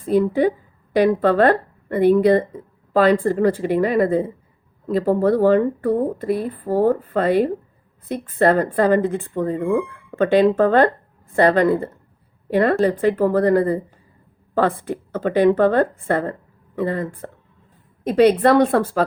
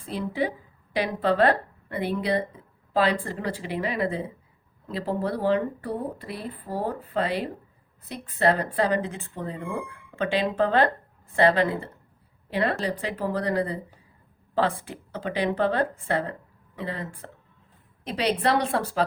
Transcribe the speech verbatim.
Into ten power அது இங்கே points இருக்குன்னு வச்சுக்கிட்டிங்கன்னா என்னது இங்கே போகும்போது one two three four five six seven seven digits போகுது இதுவும். அப்போ டென் பவர் செவன் இது, ஏன்னா லெஃப்ட் சைட் போகும்போது என்னது பாசிட்டிவ். அப்போ டென் பவர் செவன் இதான் ஆன்சர். இப்போ எக்ஸாம்பிள் சம்ஸ் பார்க்க